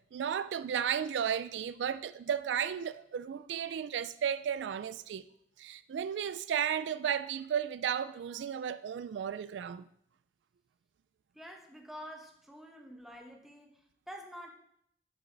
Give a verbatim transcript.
Not blind loyalty, but the kind rooted in respect and honesty. When we stand by people without losing our own moral ground. Yes, because true loyalty does not